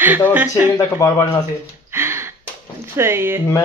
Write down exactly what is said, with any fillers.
ये तो छह दिन तक बार बार ना से सही है।